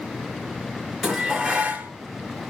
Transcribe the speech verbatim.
(no speech)